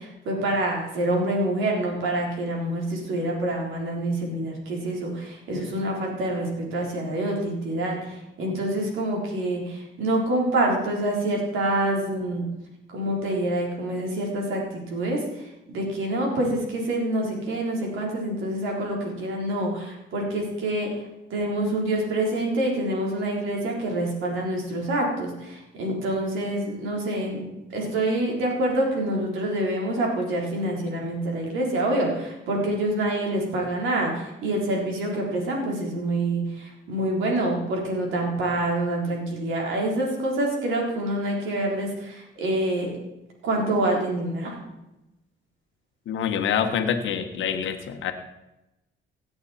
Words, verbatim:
Fue para ser hombre y mujer, no para que la mujer se estuviera por ahí mandando a inseminar. ¿Qué es eso? Eso es una falta de respeto hacia Dios, literal. Entonces como que no comparto esas ciertas, mm, ¿cómo te diré? Como esas ciertas actitudes de que no, pues es que se no sé qué, no sé cuántas, entonces hago lo que quieran. No, porque es que tenemos un Dios presente y tenemos una iglesia que respalda nuestros actos. Entonces, no sé, estoy de acuerdo que nosotros debemos apoyar financieramente a la iglesia, obvio, porque ellos nadie les paga nada y el servicio que prestan pues es muy, muy bueno, porque nos dan paz, nos dan tranquilidad. A esas cosas creo que uno no hay que verles eh, cuánto valen ni nada. No, yo me he dado cuenta que la iglesia